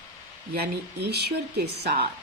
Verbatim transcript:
यानी ईश्वर के साथ